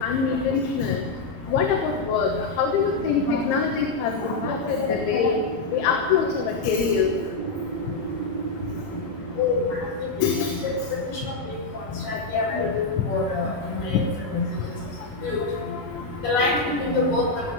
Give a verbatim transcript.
Unintentional. What about work? How do you think technology has impacted the way we approach our careers? Oh, massively. The expectation of being constantly available for uh, emails and messages is huge. The line between the work and